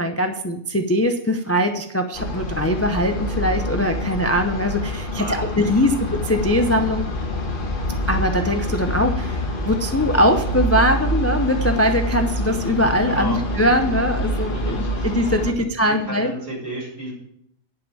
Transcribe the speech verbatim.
meinen ganzen C Ds befreit. Ich glaube, ich habe nur drei behalten vielleicht oder keine Ahnung. Also, ich hatte auch 'ne riesige C D-Sammlung. Aber da denkst du dann auch: „Wozu aufbewahren“, ne? Mittlerweile kannst du das überall Genau. anhören, ne? Also, in dieser digitalen Welt. C D spiel